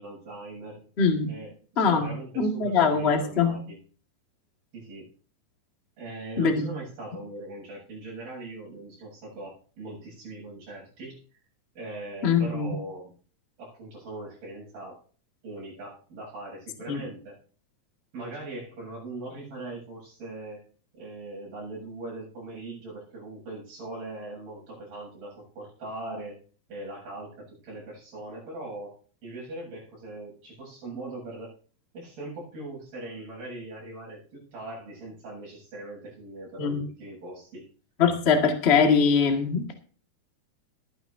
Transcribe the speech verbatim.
Mh. Ah, non sapevo questo. Sì, sì. Ehm, non Bell sono mai stato a un loro concerto. In generale io non sono stato a moltissimi concerti, ehm, Mh-mh. però appunto sono un'esperienza unica da fare Sì. sicuramente. Magari ecco, non non rifarei forse, ehm, dalle due del pomeriggio perché comunque il sole è molto pesante da sopportare e la calca a tutte le persone, però mi piacerebbe, ecco, se ci fosse un modo per essere un po' più sereni, magari arrivare più tardi senza necessariamente finire però agli Mh. ultimi posti. Forse perché eri